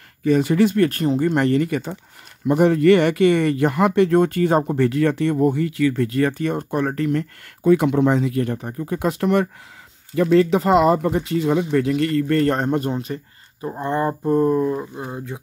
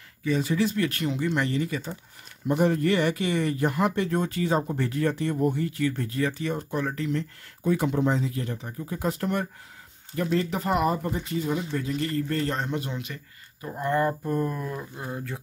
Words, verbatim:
कि एलसीडीज़ भी अच्छी होंगी, मैं ये नहीं कहता, मगर ये है कि यहाँ पे जो चीज़ आपको भेजी जाती है वो ही चीज़ भेजी जाती है और क्वालिटी में कोई कंप्रोमाइज़ नहीं किया जाता। क्योंकि कस्टमर जब एक दफ़ा आप अगर चीज़ गलत भेजेंगे ईबे या अमेज़ोन से, तो आप जो